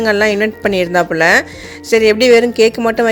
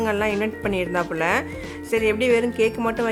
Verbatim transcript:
எல்லாம் இன்வென்ட் பண்ணியிருந்தாப்புல. சரி எப்படி வெறும் கேக்கு மட்டும்